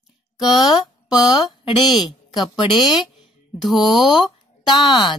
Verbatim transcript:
कपड़े, कपड़े धोता